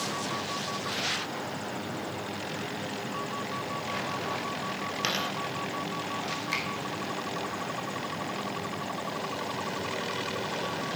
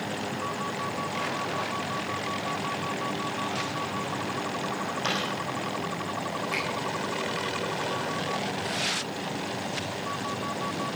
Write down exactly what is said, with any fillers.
(no speech)